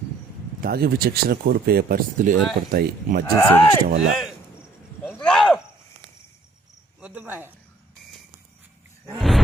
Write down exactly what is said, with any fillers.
తాగి విచక్షణ కోల్పోయే పరిస్థితులు ఏర్పడతాయి మద్యం సేవించడం వల్ల.